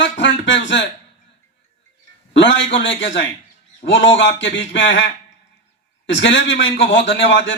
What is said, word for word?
Front पे उसे लड़ाई को लेके जाएं। वो लोग आपके बीच में हैं, इसके लिए भी मैं इनको बहुत धन्यवाद देना